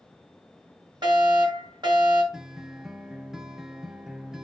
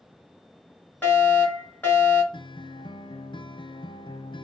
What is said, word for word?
(no speech)